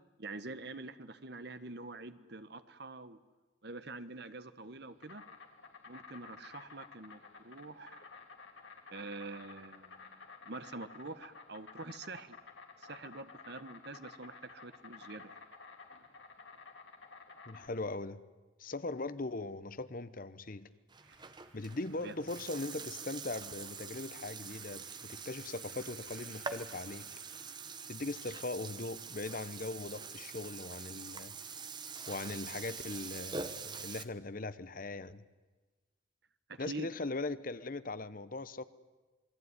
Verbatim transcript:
يعني زي الايام اللي احنا داخلين عليها دي اللي هو عيد الاضحى ويبقى في عندنا اجازه طويله وكده، ممكن ارشح لك انك تروح آه، مرسى مطروح او تروح الساحل. الساحل برضه خيار ممتاز، بس هو محتاج شويه فلوس زياده شويه. حلو قوي ده. السفر برضو نشاط ممتع ومثير، بتديك طبيعة. برضو فرصة ان انت تستمتع ب- بتجربة حياة جديدة، بتكتشف ثقافات وتقاليد مختلفة عليك، تديك استرخاء وهدوء بعيد عن جو ضغط الشغل وعن ال... وعن الحاجات ال- اللي احنا بنقابلها في الحياة يعني. ناس كتير اكيد. خلي بالك اتكلمت على موضوع السفر